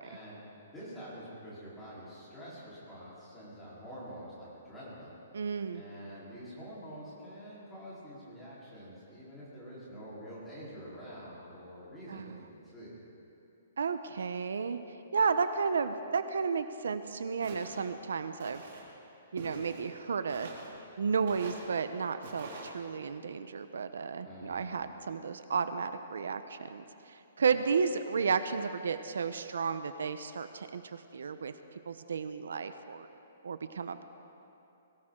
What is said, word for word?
And this happens because your body's stress response sends out hormones like adrenaline. Mm. And these hormones can cause these reactions even if there is no real danger around or reason that you can see. Okay. Yeah, that kind of that kind of makes sense to me. I know sometimes I've, you know, maybe heard a noise but not felt truly in danger, but uh, you know, I Mm. had some of those automatic reactions. Could these reactions ever get so strong that they start to interfere with people's daily life or or become a